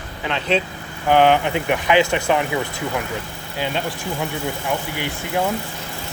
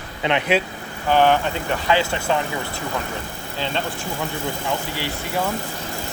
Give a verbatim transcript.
and I hit, uh, I think the highest I saw in here was two hundred, and that was two hundred without the A C on.